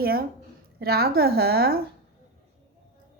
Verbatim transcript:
रागः